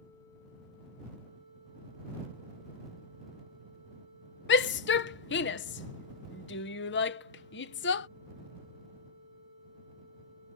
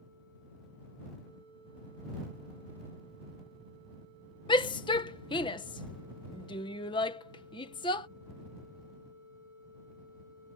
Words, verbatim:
Mister Penis, do you like pizza?